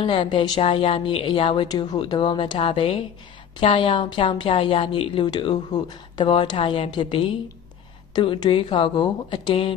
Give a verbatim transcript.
လံဖေရှားရမည်အရာဝတ္ထုဟုသဘောမထားပေဖြာယောင်ဖြောင်ဖြာရမည်လူတူဟုသဘောထားရန်ဖြစ်သည်သူအတွေးခေါ်ကိုအတင်း